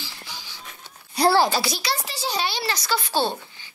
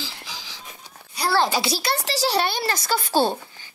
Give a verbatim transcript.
Hele, tak říkal jste, že hrajem na skovku.